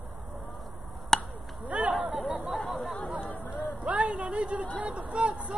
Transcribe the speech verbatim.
Ryan, I need you to clear the fence, son.